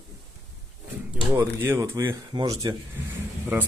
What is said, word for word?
Вот где вот вы можете распознать